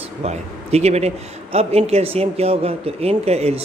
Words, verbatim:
Y. ठीक है बेटे, अब इनका एलसीएम क्या होगा, तो इनका